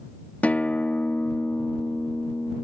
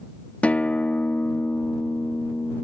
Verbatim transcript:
(no speech)